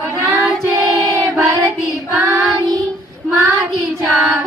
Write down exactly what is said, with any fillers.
भारती पाणी मातीच्या